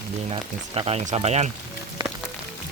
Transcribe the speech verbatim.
Hindi natin kayang sabayan.